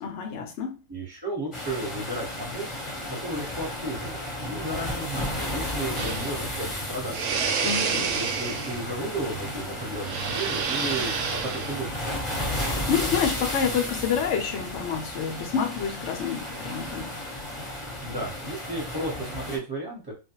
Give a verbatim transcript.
Ага, ясно. Еще лучше выбирать модель, которую легко обслуживать, и заранее знать, если это может стать в продаже. Мгм. Если ты уже выбрала какую-то определенную модель, или пока только думаешь? Ну, знаешь, пока я только собираю еще информацию, присматриваюсь к разным вариантам. Да, если просто смотреть варианты,